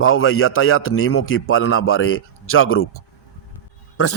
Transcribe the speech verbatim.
भाव व यातायात नियमों की पालना बारे जागरूक।